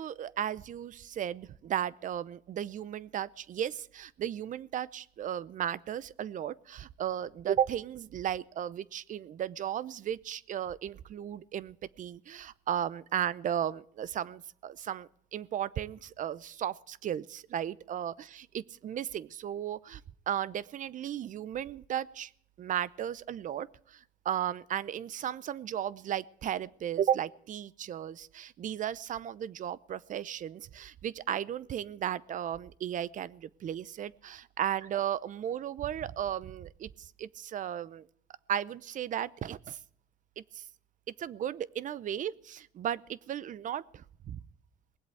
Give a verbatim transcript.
As you said that um, the human touch, yes, the human touch uh, matters a lot. Uh, the things like uh, which in the jobs which uh, include empathy, um, and um, some some important uh, soft skills, right, uh, it's missing. So uh, definitely human touch matters a lot. Um, and in some some jobs like therapists, like teachers, these are some of the job professions which I don't think that um, AI can replace it. And uh, moreover, um, it's it's um, I would say that it's it's it's a good in a way, but it will not